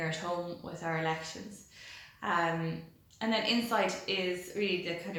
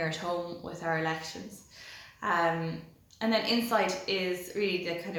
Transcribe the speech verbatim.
at home with our elections. Um, and then inside is really the kind of